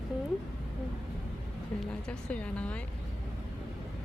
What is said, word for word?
เห็นแล้วเจ้าเสือน้อย